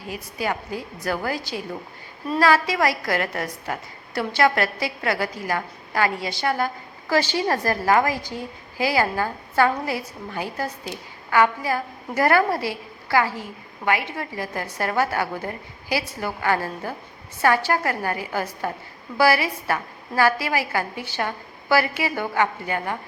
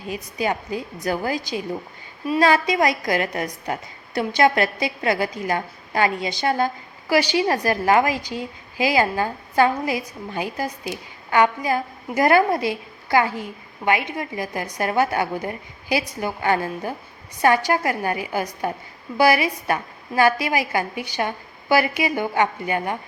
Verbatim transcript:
हेच ते आपले जवळचे लोक, नातेवाईक करत असतात. तुमच्या प्रत्येक प्रगतीला आणि यशाला कशी नजर लावायची हे यांना चांगलेच माहीत असते. आपल्या घरामध्ये काही वाईट घडलं तर सर्वात अगोदर हेच लोक आनंद साचा करणारे असतात. बरेचदा नातेवाईकांपेक्षा परके लोक आपल्याला